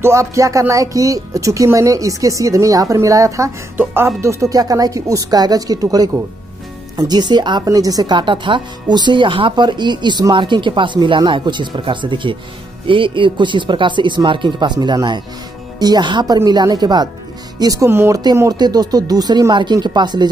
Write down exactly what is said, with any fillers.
तो अब क्या करना है कि चूंकि मैंने इसके सीध में यहाँ पर मिलाया था, तो अब दोस्तों क्या करना है कि उस कागज के टुकड़े को जिसे आपने जैसे काटा था उसे यहाँ पर इस मार्किंग के पास मिलाना है। कुछ इस प्रकार से देखिए, ये कुछ इस प्रकार से इस मार्किंग के पास मिलाना है। यहाँ पर मिलाने के बाद इसको मोड़ते मोड़ते दोस्तों दूसरी मार्किंग के पास ले